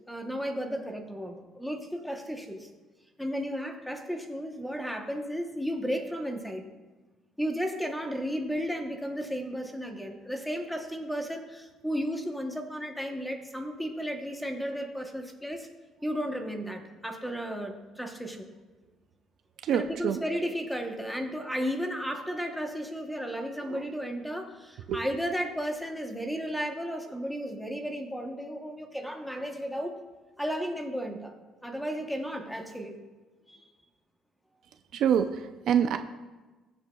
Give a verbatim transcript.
Uh, now I got the correct word. Leads to trust issues. And when you have trust issues, what happens is you break from inside. You just cannot rebuild and become the same person again. The same trusting person who used to once upon a time let some people at least enter their personal space, you don't remain that after a trust issue. And it True, becomes true. very difficult. And to I- even after that trust issue, if you're allowing somebody to enter, either that person is very reliable or somebody who's very, very important to you, whom you cannot manage without allowing them to enter. Otherwise, you cannot actually. True. And